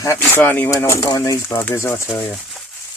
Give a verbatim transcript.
Happy bunny went off on these buggers, I tell you.